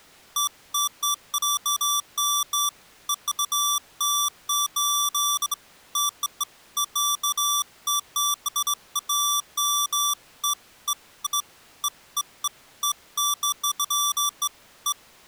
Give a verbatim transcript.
(no speech)